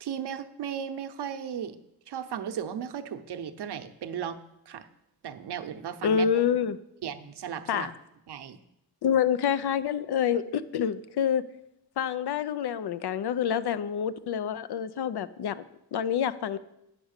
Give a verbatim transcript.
ที่ไม่ไม่ไม่ค่อยชอบฟังรู้สึกว่าไม่ค่อยถูกจริตเท่าไหร่เป็นล็อกค่ะ แต่แนวอื่นก็ฟัอืงได้หมดเปมลี่ยนสลับสค่ะ ลับไปมันคล้ายๆกันเอ่ยคือฟังได้ทุกแนวเหมือนกันก็คือแล้วแต่มูดเลยว่าเออชอบแบบอยากตอนนี้อยากฟัง